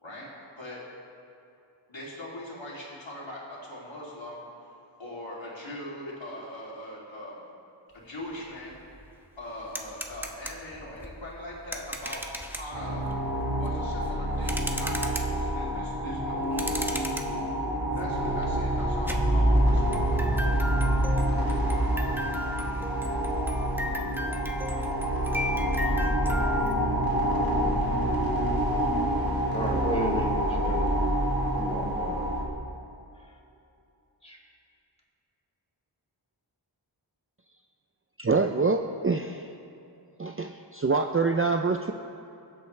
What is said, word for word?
right? But there's no reason why you should be talking about uh, to a Muslim or a Jew, uh, uh, uh, um, a Jewish man, uh, uh, uh, Emin or anybody like that about how what's a similar thing. There's, there's no. That's it. That's it. That's all. All right, well, Sirach thirty-nine, verse two.